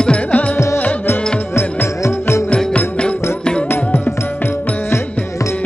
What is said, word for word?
(no speech)